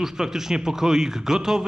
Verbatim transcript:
Już praktycznie pokoik gotowy.